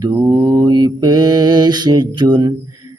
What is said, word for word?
দুই পেশ জুন